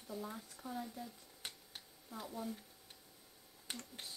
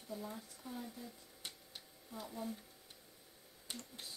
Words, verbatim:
the last card I did, that one. Oops.